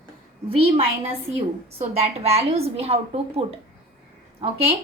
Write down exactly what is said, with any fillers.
v minus u. So that values we have to put. Okay.